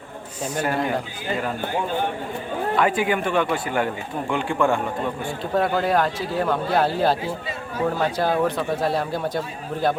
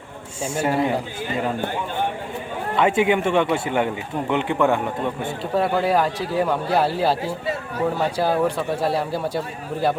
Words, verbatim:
आयची गेम तुका कशी लागली? तूं गोलकीपर आहलो, तुका गोलकिपरा कडेन आजची गेम आमगे हारली आती, पूण मातशा वयर सकयल जालें आमगे मातशा भुरग्यां